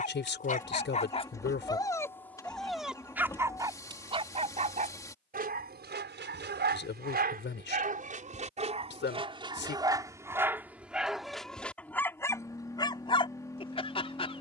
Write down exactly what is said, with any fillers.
Chief Scribe discovered and verified. His avoid had vanished. Then, see.